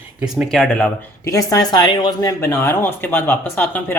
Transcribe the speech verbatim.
कि इसमें क्या डला हुआ है। ठीक है, इस तरह सारे रोज़ मैं बना रहा हूँ, उसके बाद वापस आता हूँ फिर